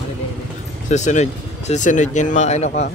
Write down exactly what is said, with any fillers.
Susunod. Susunod yan mga ano ka.